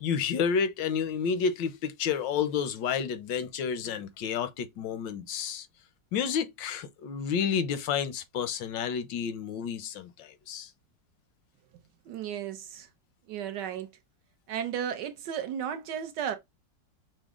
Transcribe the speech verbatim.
You hear it and you immediately picture all those wild adventures and chaotic moments. Music really defines personality in movies sometimes. Yes, you're right. And uh, it's uh, not just the